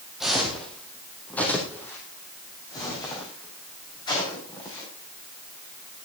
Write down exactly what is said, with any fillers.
(no speech)